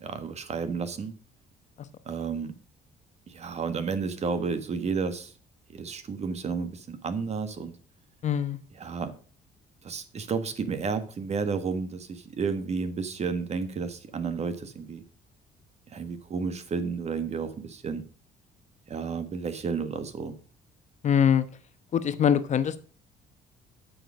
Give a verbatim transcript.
ja, überschreiben lassen. Ach so. Ähm, ja, und am Ende, ich glaube, so jedes jedes Studium ist ja noch mal 'n bisschen anders und Mhm. ja, das ich glaube, es geht mir eher primär darum, dass ich irgendwie 'n bisschen denke, dass die anderen Leute das irgendwie ja, irgendwie komisch finden oder irgendwie auch 'n bisschen, ja, belächeln oder so. Mhm. Gut, ich meine, du könntest